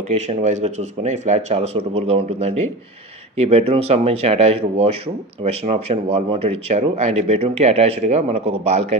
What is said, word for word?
Location వైజ్గా చూసుకునే ఈ ఫ్లాట్ చాలా సూటబుల్గా ఉంటుందండి. ఈ బెడ్రూమ్కి సంబంధించిన attached washroom, western option wall mounted ఇచ్చారు. అండ్ ఈ బెడ్రూమ్కి అటాచ్డ్గా మనకు ఒక బాల్కనీ